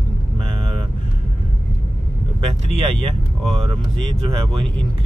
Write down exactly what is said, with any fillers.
बेहतरी आई है और मज़ीद जो है वो इन